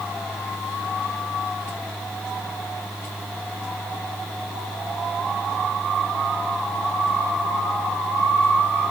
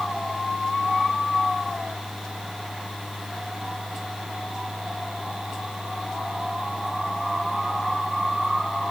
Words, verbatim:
(no speech)